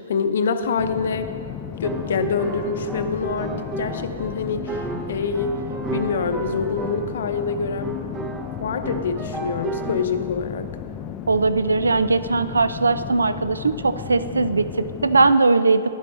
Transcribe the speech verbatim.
hani inat haline yani döndürmüş ve bunu artık gerçekten hani e, bilmiyorum zorunluluk haline gören vardır diye düşünüyorum psikolojik olarak. Olabilir. Yani geçen karşılaştığım arkadaşım çok sessiz bir tipti. Ben de öyleydim.